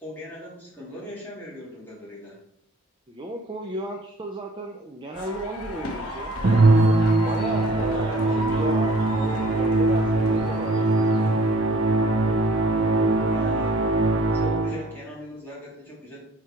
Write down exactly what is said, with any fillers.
O genelde bu sıkıntıları yaşamıyor gördüğüm kadarıyla. Yok, o Juventus'ta zaten genelde on bir oyuncusu ya. Bayağı eee güzel oyuncu kaliteli aslında de var. Yani çok güzel. Kenan Yıldız hakikaten çok güzel